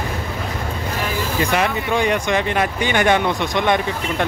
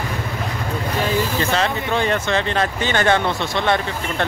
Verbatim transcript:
किसान मित्रों, यह सोयाबीन आज तीन हज़ार नौ सौ सोलह रुपये प्रति क्विंटल